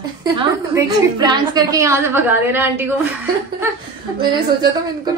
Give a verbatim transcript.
हाँ, फ्रांस करके यहाँ से भगा देना आंटी को। मैंने सोचा था मैं इनको